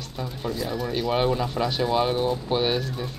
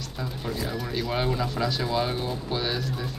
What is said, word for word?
Porque alguna, igual alguna frase o algo puedes decir.